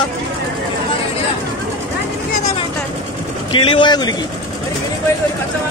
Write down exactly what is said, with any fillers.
കിളി പോയ കുലുക്കി